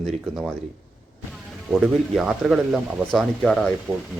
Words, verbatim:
എന്നിരിക്കുന്ന മാതിരി. ഒടുവിൽ യാത്രകളെല്ലാം അവസാനിക്കാറായപ്പോൾ